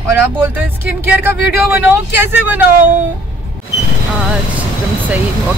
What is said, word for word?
और आप बोलते हो स्किन केयर का वीडियो बनाओ, कैसे बनाओ? आज एकदम सही